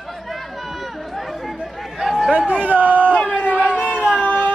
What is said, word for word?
¡Vendido!